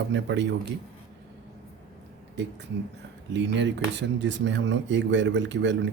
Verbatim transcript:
आपने पढ़ी होगी एक लीनियर इक्वेशन जिसमें हम लोग एक वेरिएबल की वैल्यू